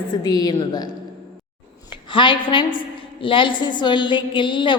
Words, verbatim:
സ്ഥിതി ചെയ്യുന്നത്. Hi friends, ലാൽസീസ് വേൾഡിലേക്ക് എല്ലാ